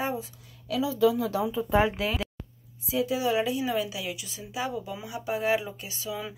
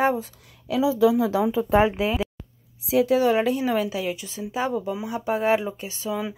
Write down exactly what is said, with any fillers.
centavos. En los dos nos da un total de siete dólares y noventa y ocho centavos. Vamos a pagar lo que son